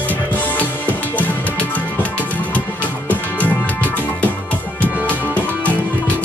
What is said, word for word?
(no speech)